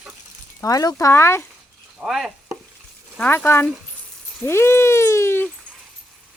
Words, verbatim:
ถอยลูกถอยถอยถอยก่อนอี